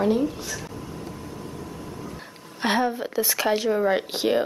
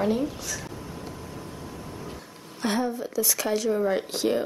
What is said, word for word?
Mornings. I have the schedule right here.